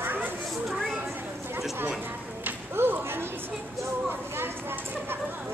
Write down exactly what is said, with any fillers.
Just one. Ooh, I need to hit just one.